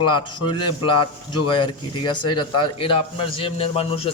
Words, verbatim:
Blood শরীরে blood যোগায় আর কি, ঠিক আছে। এটা তার এটা আপনার যে এমনি মানুষের